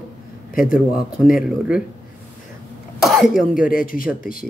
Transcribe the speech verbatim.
베드로와 고넬로를 연결해 주셨듯이